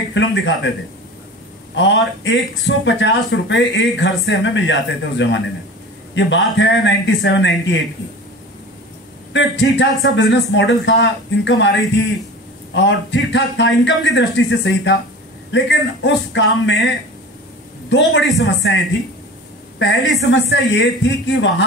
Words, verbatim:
Film दिखाते थे और एक सौ पचास रुपए एक घर से हमें मिल जाते थे उस जमाने में। ये बात है सत्तानवे अट्ठानवे की। तो एक ठीक ठाक सा बिजनेस मॉडल था, इनकम आ रही थी और ठीक ठाक था, इनकम की दृष्टि से सही था। लेकिन उस काम में दो बड़ी समस्याएं थी। पहली समस्या ये थी कि वहां